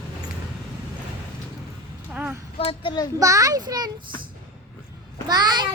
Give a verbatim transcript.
Bye friends. Bye.